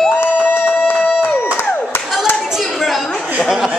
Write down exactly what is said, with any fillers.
I love you too, bro.